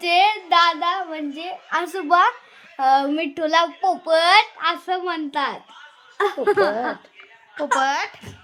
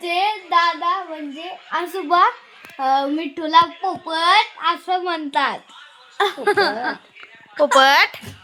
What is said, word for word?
ते दादा म्हणजे आजोबा मिठूला पोपट असं म्हणतात. पोपट पोपट